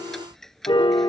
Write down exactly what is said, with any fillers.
(no speech)